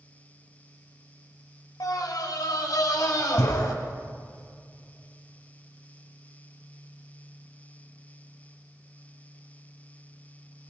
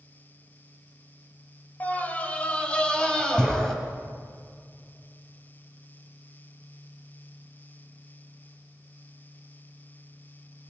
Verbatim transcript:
(no speech)